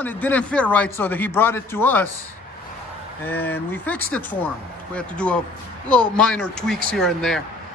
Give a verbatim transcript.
It didn't fit right, so that he brought it to us and we fixed it for him. We had to do a little minor tweaks here and there.